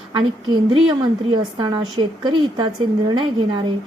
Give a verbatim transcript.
आणि केंद्रीय मंत्री असताना शेतकरी हिताचे निर्णय घेणारे